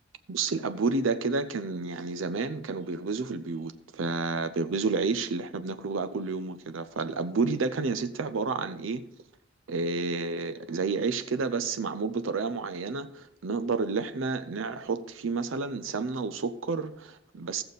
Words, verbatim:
بُصّي الأبوري ده كده كان يعني زمان كانوا بيخبزوا في البيوت، فبيخبزوا العيش اللي إحنا بناكله بقى كل يوم وكده، فالأبوري ده كان يا ستي عبارة عن إيه، آآ زي عيش كده بس معمول بطريقة معيّنة نقدر اللي إحنا نحط فيه مثلًا سمنة وسكر بس